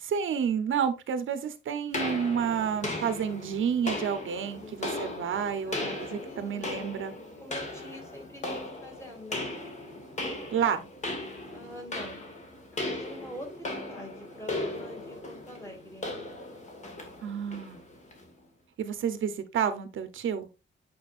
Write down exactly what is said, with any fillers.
Sim, não, porque às vezes tem uma fazendinha de alguém que você vai, ou outra coisa que também lembra O meu tio sempre ia em fazenda. Lá? Ah, não. Aqui numa outra cidade, próxima de Porto Alegre. Ah. E vocês visitavam o teu tio?